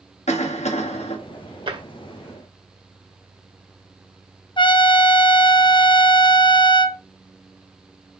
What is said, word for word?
(no speech)